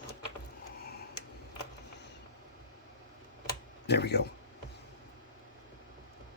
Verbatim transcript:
There we go.